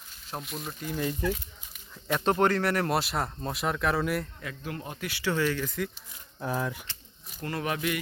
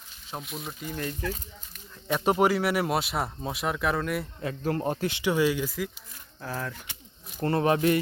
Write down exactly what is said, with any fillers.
সম্পূর্ণ টিম। এই যে এত পরিমাণে মশা, মশার কারণে একদম অতিষ্ঠ হয়ে গেছি, আর কোনোভাবেই